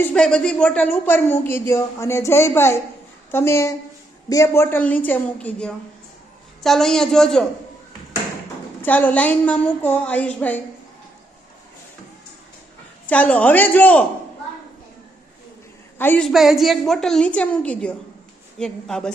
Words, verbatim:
જયેશભાઈ બધી બોટલ ઉપર મૂકી દો અને જયભાઈ તમે બે બોટલ નીચે મૂકી દો. ચાલો અહીંયા જોજો. ચાલો લાઈનમાં મૂકો આયુષભાઈ. ચાલો હવે જુઓ આયુષભાઈ હજી એક બોટલ નીચે મૂકી દો. એક આ બસ